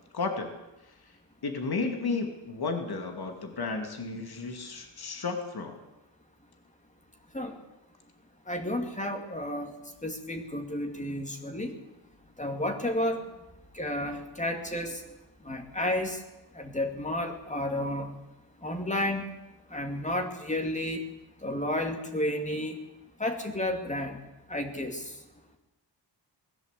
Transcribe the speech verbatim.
Cotton. It made me wonder about the brands you usually sh- shop from. Huh. I don't have a specific go-to usually. The whatever uh, catches my eyes at that mall or uh, online, I'm not really the loyal to any particular brand, I guess.